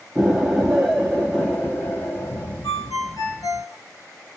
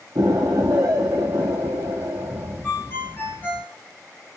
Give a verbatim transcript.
(no speech)